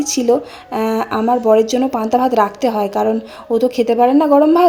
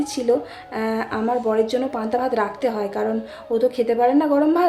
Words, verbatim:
ছিল আমার বরের জন্য পান্তা ভাত রাখতে হয়, কারণ ও তো খেতে পারে না গরম ভাত।